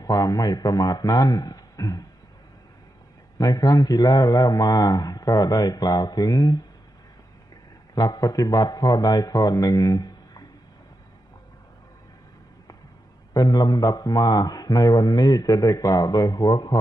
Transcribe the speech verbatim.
ความไม่ประมาทนั้น ในครั้งที่แล้วแล้วมาก็ได้กล่าวถึงหลักปฏิบัติข้อใดข้อหนึ่งเป็นลำดับมาในวันนี้จะได้กล่าวโดยหัวข้อ